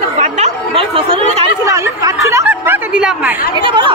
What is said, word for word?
বাদ দাও, বল শ্বশুরের গাড়ি ছিল, কাজ ছিল, দিলাম না, এটা বলো।